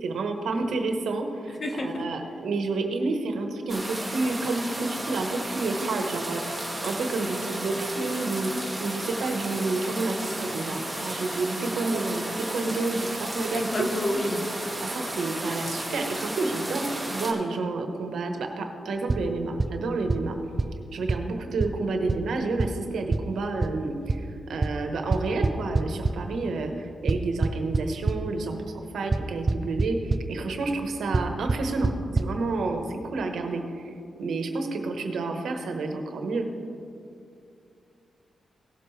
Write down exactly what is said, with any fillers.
C'est vraiment pas intéressant. Euh, mais j'aurais aimé faire un truc un peu plus, comme, comme tu dis, un peu plus euh, hard, genre euh, un peu comme du kickboxing ou, ou je sais pas, du gymnastique. J'ai des taekwondo, taekwondo, je sais pas comment on appelle. Ça, c'est ça a l'air super. Et surtout, j'adore voir les gens euh, combattre. Bah, par, par exemple, le M M A. J'adore le M M A. Je regarde beaucoup de combats de M M A. J'ai même assisté à des combats euh, euh, bah, en réel, quoi. Sur Paris, il euh, y a eu des organisations, le cent pour cent Fight, le K S W. Et franchement, je trouve ça impressionnant. C'est vraiment, c'est cool à regarder. Mais je pense que quand tu dois en faire, ça doit être encore mieux.